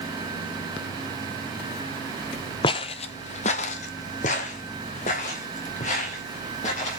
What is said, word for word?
(no speech)